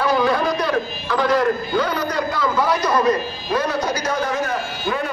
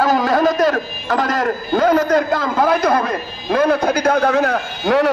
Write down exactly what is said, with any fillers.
এবং মেহনতের আমাদের মেহনতের কাম বাড়াইতে হবে, মেহনত ছাড়ি দেওয়া যাবে না। মেহনত